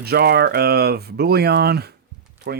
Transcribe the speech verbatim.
jar of bouillon,